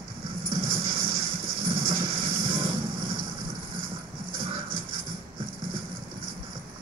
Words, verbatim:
(no speech)